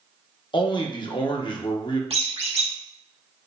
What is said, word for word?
Only these oranges were real